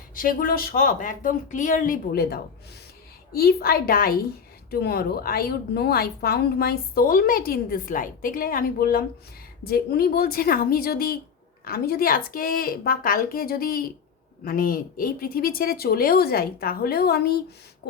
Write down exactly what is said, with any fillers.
সেগুলো সব একদম ক্লিয়ারলি বলে দাও। If I die tomorrow I would no I found my soulmate in this life. দেখলে আমি বললাম যে উনি বলছেন আমি যদি আমি যদি আজকে বা কালকে যদি মানে এই পৃথিবী ছেড়ে চলেও যাই, তাহলেও আমি